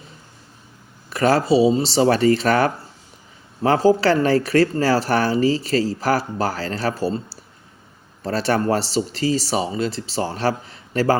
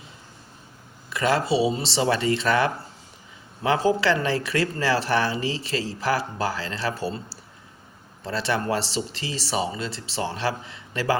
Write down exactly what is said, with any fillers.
ครับผมสวัสดีครับมาพบกันในคลิปแนวทางนิเคอิภาคบ่ายนะครับผมประจำวันศุกร์ที่สองเดือนสิบสองครับในบาง